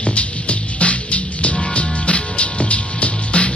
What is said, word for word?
(no speech)